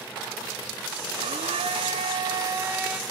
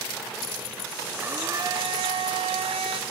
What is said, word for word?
(no speech)